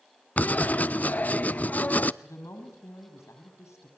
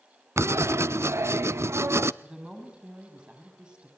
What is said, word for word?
Remote viewing is highly